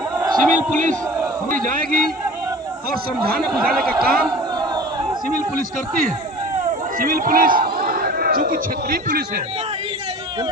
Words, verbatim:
Civil police हमें जाएगी और समझाने बुझाने का काम सिविल पुलिस करती है। सिविल पुलिस चूंकि क्षेत्रीय पुलिस है,